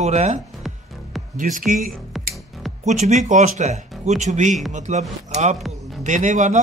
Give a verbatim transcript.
हो रहा है, जिसकी कुछ भी कॉस्ट है, कुछ भी मतलब आप देने वाला